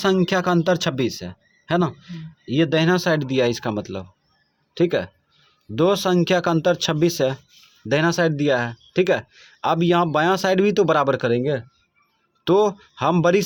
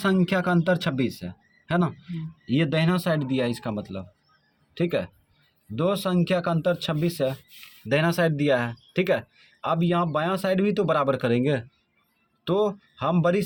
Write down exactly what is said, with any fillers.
संख्या का अंतर छब्बीस है, है ना, ये दाहिना साइड दिया है इसका मतलब, ठीक है, दो संख्या का अंतर छब्बीस है, दाहिना साइड दिया है, ठीक है। अब यहाँ बायां साइड भी तो बराबर करेंगे, तो हम बड़ी